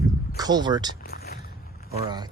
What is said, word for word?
culvert or a